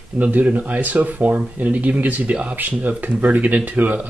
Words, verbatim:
and they'll do it in isoform, and it even gives you the option of converting it into a,